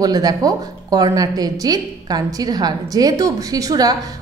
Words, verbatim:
বলে দেখো কর্ণাটের জিত কাঞ্চির হার। যেহেতু শিশুরা